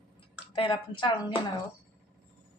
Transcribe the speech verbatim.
त्याला आपण चाळून घेणार आहोत.